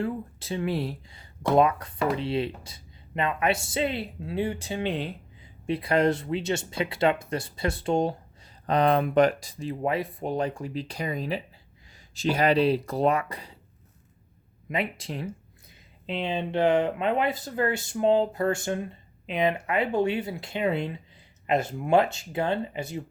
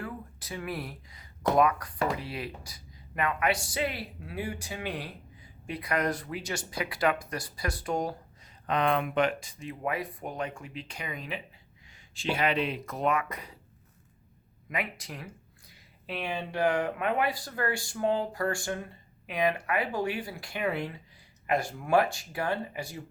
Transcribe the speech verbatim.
new to me Glock forty-eight. Now I say new to me because we just picked up this pistol, um, but the wife will likely be carrying it. She had a Glock nineteen, and uh, my wife's a very small person, and I believe in carrying as much gun as you